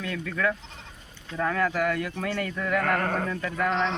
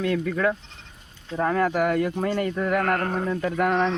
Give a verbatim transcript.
M पीकडं. तर आम्ही आता एक महिना इथं राहणार, मग नंतर जाणार आम्ही